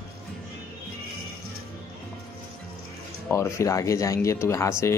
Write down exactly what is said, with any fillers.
और फिर आगे जाएंगे तो यहाँ से